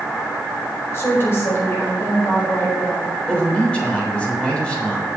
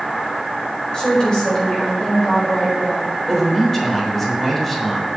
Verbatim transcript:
Sir, do steadily, Earth, and above right below. Over me, child, was a whitish line.